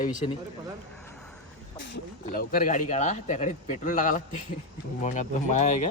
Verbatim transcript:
विषय नाही, लवकर गाडी काढा, त्याकडे पेट्रोल टाका लागते. मग आता माय आहे का